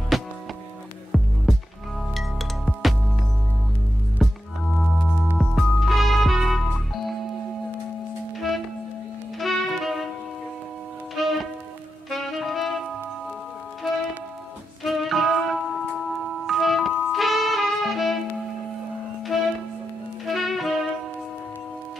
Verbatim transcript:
(no speech)